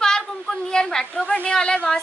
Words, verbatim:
park उनको near metro पड़ने वाला है, वहाँ